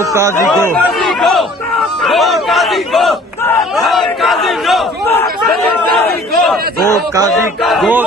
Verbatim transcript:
काजी को गो काजी को गो काजी को गो काजी को